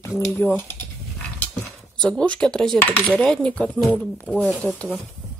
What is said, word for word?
у нее заглушки от розеток, зарядник от ноутбука, от этого